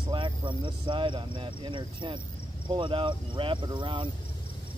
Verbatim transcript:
slack from this side on that inner tent, pull it out and wrap it around